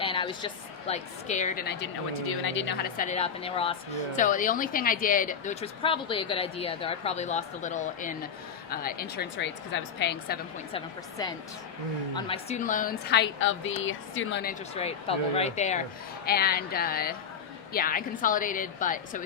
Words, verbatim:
and I was just like scared and I didn't know what to do and I didn't know how to set it up and they were awesome. Yeah. So the only thing I did, which was probably a good idea, though I probably lost a little in uh, insurance rates because I was paying seven point seven percent mm. on my student loans, height of the student loan interest rate bubble yeah, right yeah, there. Yeah. And uh, yeah, I consolidated, but so it was